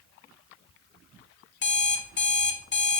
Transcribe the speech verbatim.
(no speech)